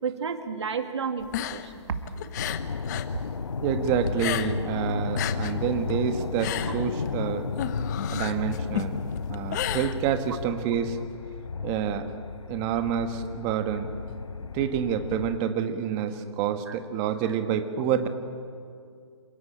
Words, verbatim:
which has lifelong implications. Exactly, uh, and then there's that social uh, dimensional. Uh, healthcare system face uh, enormous burden. Treating a preventable illness caused largely by poor